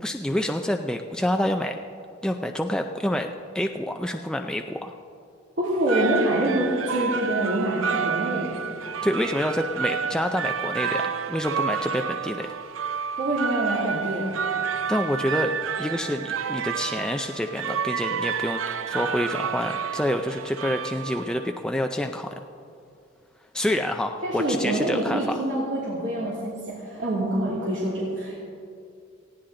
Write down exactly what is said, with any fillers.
不是，你为什么在美加拿大要买要买中概要买 A 股啊？为什么不买美股啊？不是，我们买任何基金这边我买的是国内的。对，为什么要在美加拿大买国内的呀？为什么不买这边本地的呀？我为什么要买本地的？但我觉得，一个是你你的钱是这边的，并且你也不用做汇率转换；再有就是这边的经济，我觉得比国内要健康呀。虽然哈，我之前是这个看法。听到各种各样的分享，那我们干嘛也可以说这个？